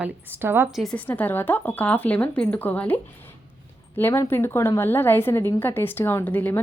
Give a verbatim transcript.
Stove off చేసేసిన తర్వాత ఒక హాఫ్ లెమన్ పిండుకోవాలి. లెమన్ పిండుకోవడం వల్ల రైస్ అనేది ఇంకా టేస్ట్గా ఉంటుంది. లెమన్